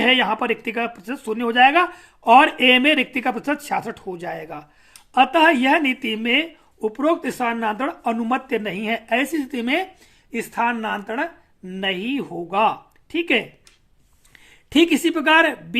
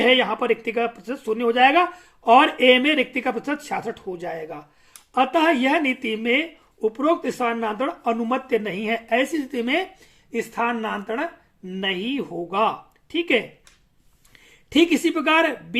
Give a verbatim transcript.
है यहाँ पर रिक्ति का प्रतिशत शून्य हो जाएगा और ए में रिक्ति का प्रतिशत छियासठ हो जाएगा। अतः यह नीति में उपरोक्त स्थानांतरण अनुमत्य नहीं है, ऐसी स्थिति में स्थानांतरण नहीं होगा। ठीक है, ठीक इसी प्रकार